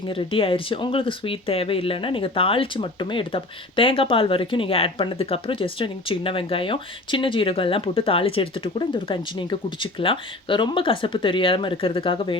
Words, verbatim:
இங்கே ரெடி ஆயிடுச்சு. உங்களுக்கு ஸ்வீட் தேவையில்லைன்னா நீங்கள் தாளித்து மட்டுமே எடுத்தால் தேங்காய் பால் வரைக்கும் நீங்கள் ஆட் பண்ணதுக்கப்புறம் ஜஸ்ட்டு நீங்கள் சின்ன வெங்காயம் சின்ன ஜீரகம்லாம் போட்டு தாளித்து எடுத்துகிட்டு கூட இந்த ஒரு கஞ்சி நீங்கள் குடிச்சிக்கலாம். ரொம்ப கசப்பு தெரியாமல் இருக்கிறதுக்காக வே